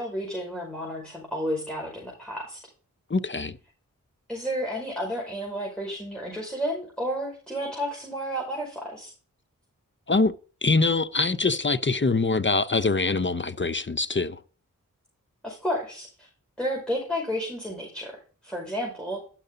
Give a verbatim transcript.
a region where monarchs have always gathered in the past. Okay. Is there any other animal migration you're interested in, or do you want to talk some more about butterflies? Oh, you know, I'd just like to hear more about other animal migrations too. Of course, there are big migrations in nature. For example,